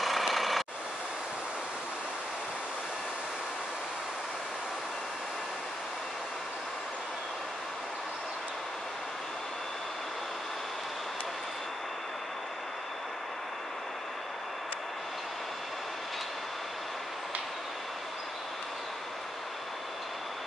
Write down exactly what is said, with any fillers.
(no speech)